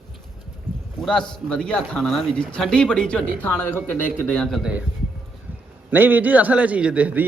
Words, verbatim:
ਪੂਰਾ ਵਧੀਆ ਥਾਣਾ ਨਾ ਵੀਰ ਜੀ, ਛੱਡੀ ਬੜੀ ਝੋਟੀ, ਥਾਣਾ ਵੇਖੋ ਕਿੱਡੇ ਕਿੱਡੇ ਆ ਚੱਲਦੇ ਆ। ਨਹੀਂ ਵੀਰ ਜੀ ਅਸਲ ਇਹ ਚੀਜ਼ ਦਿਖਦੀ